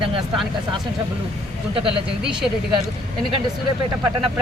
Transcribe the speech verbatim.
స్థానిక శాసనసభ్యులు గుంటకల్ల జగదీశ్వర్ రెడ్డి గారు, ఎందుకంటే సూర్యాపేట పట్టణ